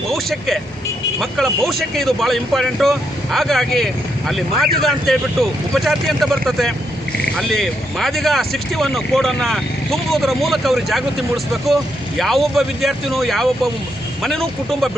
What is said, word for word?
ಭವಿಷ್ಯಕ್ಕೆ ಮಕ್ಕಳ ಭವಿಷ್ಯಕ್ಕೆ ಇದು ಭಾಳ ಇಂಪಾರ್ಟೆಂಟು. ಹಾಗಾಗಿ ಅಲ್ಲಿ ಮಾದಿಗ ಅಂತೇಳ್ಬಿಟ್ಟು ಉಪಜಾತಿ ಅಂತ ಬರ್ತದೆ, ಅಲ್ಲಿ ಮಾದಿಗ ಸಿಕ್ಸ್ಟಿ ಒನ್ ಕೋಡನ್ನು ತುಂಬುವುದರ ಮೂಲಕ ಅವ್ರಿಗೆ ಜಾಗೃತಿ ಮೂಡಿಸಬೇಕು. ಯಾವೊಬ್ಬ ವಿದ್ಯಾರ್ಥಿನೂ ಯಾವೊಬ್ಬ ಮನೆಯೂ ಕುಟುಂಬ